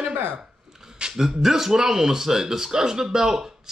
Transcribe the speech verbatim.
about? This is what I want to say. Discussion about